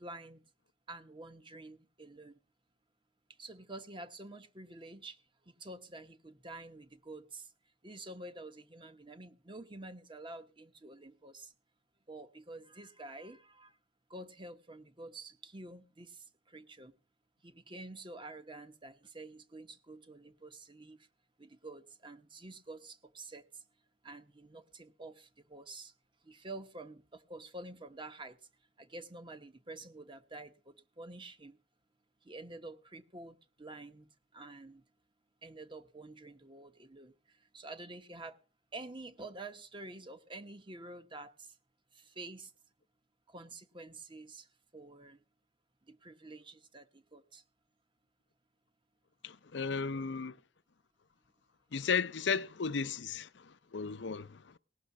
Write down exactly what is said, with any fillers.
blind and wandering alone. So because he had so much privilege, he thought that he could dine with the gods. This is somebody that was a human being. I mean, no human is allowed into Olympus. But because this guy got help from the gods to kill this creature, he became so arrogant that he said he's going to go to Olympus to live with the gods. And Zeus got upset and he knocked him off the horse. He fell from, of course, falling from that height. I guess normally the person would have died, but to punish him, he ended up crippled, blind, and ended up wandering the world alone. So I don't know if you have any other stories of any hero that faced consequences for the privileges that they got. Um, you said you said Odysseus was one.